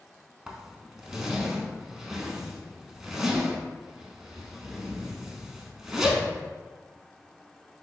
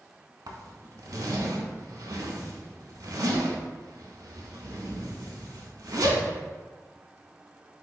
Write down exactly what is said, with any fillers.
(no speech)